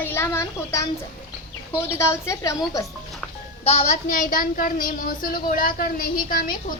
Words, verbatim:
पहिला मान खोतांचा. खोत गावचे प्रमुख असतात. गावात न्यायदान करणे, महसूल गोळा करणे ही कामे खोत